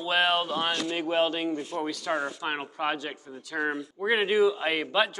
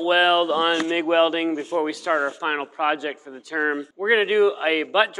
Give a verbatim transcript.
Weld on MIG welding before we start our final project for the term. We're going to do a butt joint